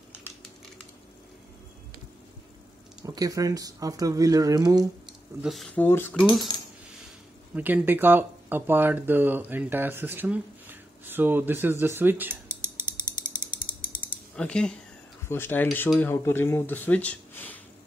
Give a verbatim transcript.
Okay friends, after we'll remove the four screws, we can take out apart the entire system. So this is the switch. Okay, first I'll show you how to remove the switch.